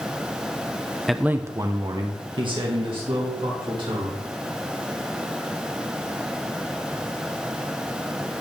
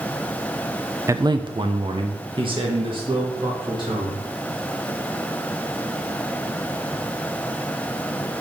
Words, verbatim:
At length one morning, he said in this low, thoughtful tone,